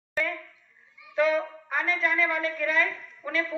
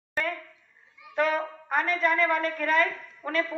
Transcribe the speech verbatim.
तो आने जाने वाले किराए उन्हें